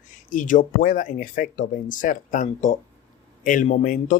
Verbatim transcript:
y yo pueda en efecto vencer tanto el momento